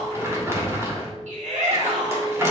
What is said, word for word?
Yeah!